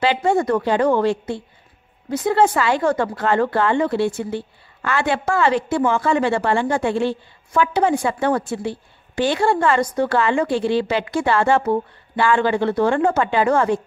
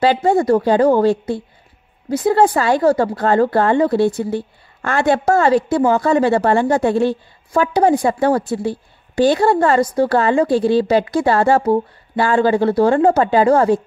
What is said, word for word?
Bed మీద దూకాడు ఓ వ్యక్తి. విసురుగా సాయి గౌతమ్ కాలు గాల్లోకి లేచింది. ఆ దెబ్బ ఆ వ్యక్తి మోకాల మీద బలంగా తగిలి ఫట్టమని శబ్దం వచ్చింది. భీకరంగా అరుస్తూ గాల్లోకి ఎగిరి బెడ్కి దాదాపు నాలుగు అడుగుల దూరంలో పడ్డాడు ఆ వ్యక్తి.